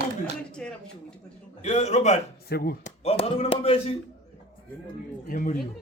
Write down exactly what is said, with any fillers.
Robert. Segu. Oh, nani kuna mambo hichi? Yemuri.